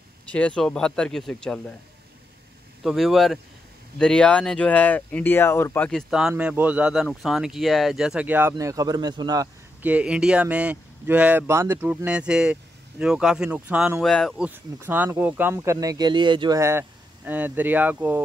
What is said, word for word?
छः सौ बहत्तर क्यूसेक चल रहा है। तो व्यूअर, दरिया ने जो है इंडिया और पाकिस्तान में बहुत ज़्यादा नुकसान किया है। जैसा कि आपने ख़बर में सुना कि इंडिया में जो है बांध टूटने से जो काफ़ी नुकसान हुआ है, उस नुकसान को कम करने के लिए जो है दरिया को